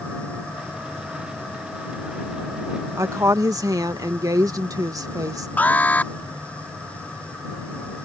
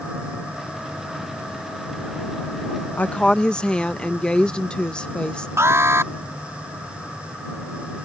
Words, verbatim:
I caught his hand and gazed into his face.